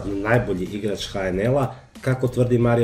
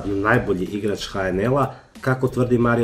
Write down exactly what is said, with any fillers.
najbolji igrač H N L-a, kako tvrdi Mario